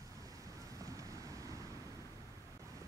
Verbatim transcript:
(no speech)